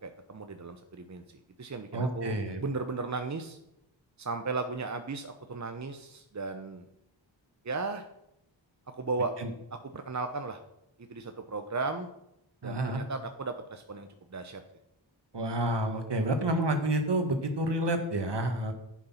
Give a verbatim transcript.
kayak ketemu di dalam satu dimensi. Itu sih yang bikin aku Oke. bener-bener nangis, sampai lagunya habis aku tuh nangis dan ya aku bawa Bikin aku perkenalkanlah itu di suatu program dan heeh heeh. ternyata aku dapat respon yang cukup dahsyat gitu. Wow, oke berarti memang lagunya itu begitu relate ya, eee